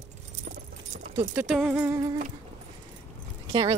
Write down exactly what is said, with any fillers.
Can't really